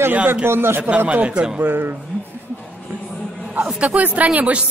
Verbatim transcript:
Ну, как бы он наш проток, как бы... В какой стране больше